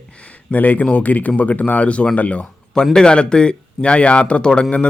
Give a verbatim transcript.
നിലയ്ക്ക് നോക്കിയിരിക്കുമ്പോൾ കിട്ടുന്ന ആ ഒരു സുഖമുണ്ടല്ലോ. പണ്ട് കാലത്ത് ഞാൻ യാത്ര തുടങ്ങുന്നത്